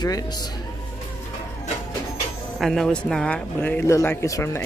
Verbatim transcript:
I know it's not, but it looked like it's from the